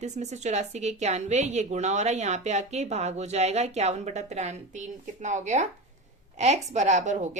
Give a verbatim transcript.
तीस में से चौरासी के इक्यानवे, ये गुणा हो रहा है, यहाँ पे आके भाग हो जाएगा। इक्यावन बटा तीन कितना हो गया, एक्स बराबर हो गया